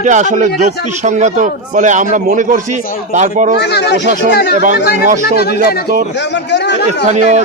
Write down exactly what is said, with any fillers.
এটা আসলে যুক্তিসঙ্গত বলে আমরা মনে করছি। তারপরও প্রশাসন এবং মৎস্য অধিদপ্তর, স্থানীয়